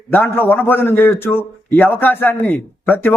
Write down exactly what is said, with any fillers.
దాంట్లో వనభోజనం చేయొచ్చు. ఈ అవకాశాన్ని ప్రతి